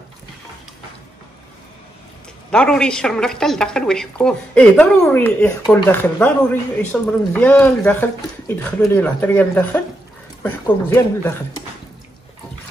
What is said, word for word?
ضروري يشرملو حتى لداخل ويحكوه. ايه ضروري يحكوا لداخل، ضروري يشرملو مزيان لداخل، يدخلوا ليه العطريه لداخل ويحكوا مزيان لداخل.